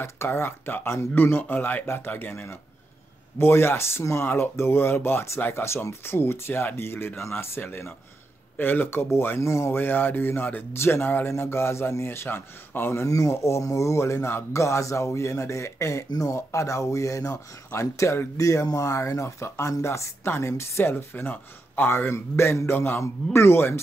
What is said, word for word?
that character and do nothing like that again, you know. Boy, you small up the world bots like a some fruits you deal with and a sell, you know. Hey, look, boy, know what you are doing, you know, the general in the Gaza nation. I want to know how I'm rolling in a Gaza way, you know, there ain't no other way, you know. And tell them, you know, to understand himself, you know, or him bend down and blow himself.